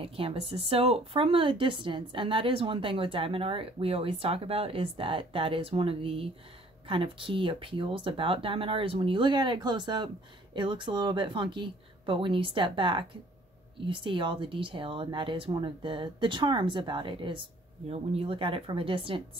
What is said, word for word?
canvases. So from a distance, and that is one thing with diamond art we always talk about, is that that is one of the kind of key appeals about diamond art, is when you look at it close up, it looks a little bit funky, but when you step back, you see all the detail, and that is one of the the charms about it, is, you know, when you look at it from a distance,